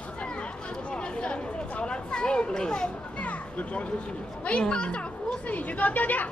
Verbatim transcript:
可以巴掌呼死你，就给我掉掉。